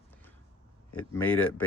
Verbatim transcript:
It made it